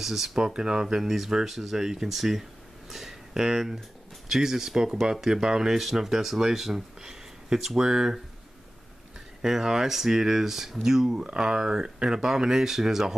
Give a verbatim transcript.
This is spoken of in these verses that you can see. And Jesus spoke about the abomination of desolation. It's where, and how I see it is, you are, an abomination is a